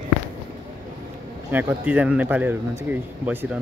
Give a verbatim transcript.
यहाँ कतिजना नेपालीहरू हुनुहुन्छ कि बसिरहनु